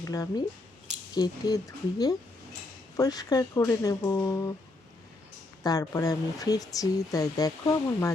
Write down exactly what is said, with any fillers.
এগুলো আমি কেটে ধুয়ে পরিষ্কার করে নেব। তারপরে আমি ফিরছি, তাই দেখো আমার